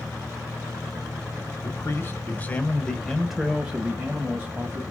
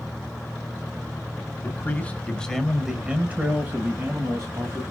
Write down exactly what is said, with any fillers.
The priest examined the entrails of the animals offered